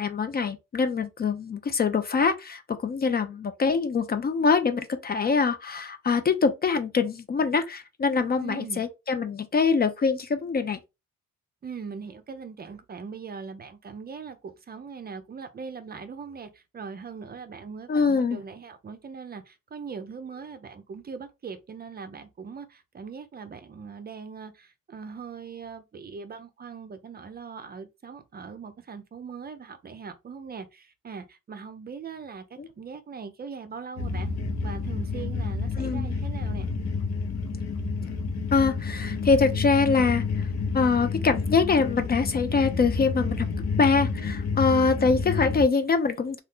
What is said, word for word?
làm mỗi ngày, nên mình cần một cái sự đột phá và cũng như là một cái nguồn cảm hứng mới để mình có thể, ờ, ờ, tiếp tục cái hành trình của mình á, nên là mong bạn Ừm. sẽ cho mình những cái lời khuyên cho cái vấn đề này. Ừm, mình hiểu cái tình trạng của bạn bây giờ là bạn cảm giác là cuộc sống ngày nào cũng lặp đi lặp lại, đúng hông nè? Rồi hơn nữa là bạn mới vào môi Ừm. trường đại học nữa, cho nên là có nhiều thứ mới mà bạn cũng chưa bắt kịp, cho nên là bạn cũng, ơ, cảm giác là bạn, ờ, đang, ơ, ờ, hơi, ơ, bị băn khoăn về cái nỗi lo ở sống ở một cái thành phố mới và học đại học, đúng hông nè? À, mà hông biết á là cái cảm giác này kéo dài bao lâu rồi bạn? Và thường xuyên là nó xảy ra như thế nào nè? Ờ, thì thật ra là, ờ, cái cảm giác này mình đã xảy ra từ khi mà mình học cấp ba. Ờ, tại vì cái khoảng thời gian đó mình cũng